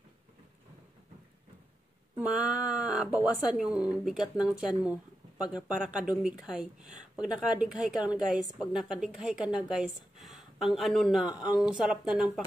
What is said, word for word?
mabawasan yung bigat ng tiyan mo pag para ka dumighay. Pag nakadighay ka na guys, pag nakadighay ka na guys, ang ano na, ang sarap na ng